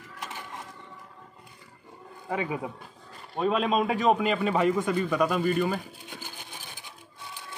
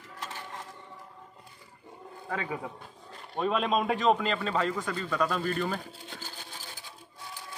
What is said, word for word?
अरे गजब, वही वाले माउंट है जो अपने अपने भाइयों को सभी बताता हूँ वीडियो में।